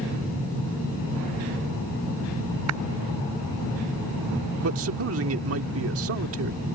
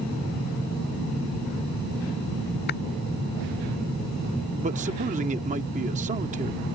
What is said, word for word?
But supposing it might be a solitary